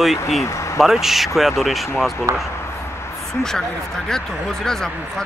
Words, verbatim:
این برای چی شکایت دارین شما از بالاش؟ سوم شگرفتگی تو حاضر زبون